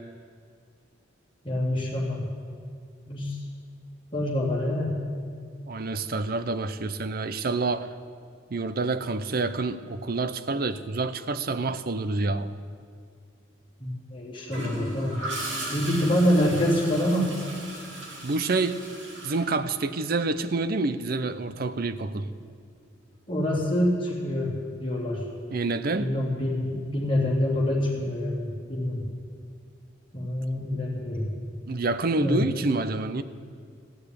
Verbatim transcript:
Yani şu an staj da var ya. Aynen stajlar da başlıyor sene. İnşallah yurda ve kampüse yakın okullar çıkar da uzak çıkarsa mahvoluruz ya. Yani inşallah bakalım. Büyük ihtimalle merkez çıkar ama Bu şey bizim kampüsteki zirve çıkmıyor değil mi? İlk zirve ortaokul ilkokul. orası çıkmıyor diyorlar. E neden? Bilmiyorum bir, bir nedenden dolayı çıkmıyor yani. Bilmiyorum. Onu bilemiyorum. Yakın olduğu için mi acaba? Niye?